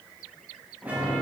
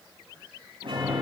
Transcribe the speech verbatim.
(no speech)